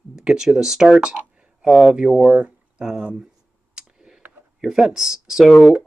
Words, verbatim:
get you the start of your um, your fence. So